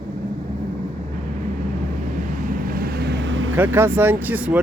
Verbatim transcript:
ከካሳንቺስ